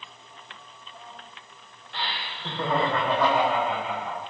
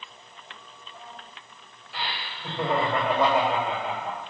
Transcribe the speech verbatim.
(no speech)